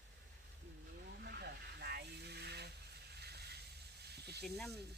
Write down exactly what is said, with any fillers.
ผิวมันก็หลายจะเป็นน้